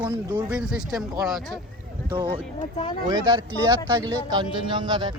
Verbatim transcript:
এখন দূরবীন সিস্টেম করা আছে, তো ওয়েদার ক্লিয়ার থাকলে কাঞ্চনজঙ্ঘা দেখা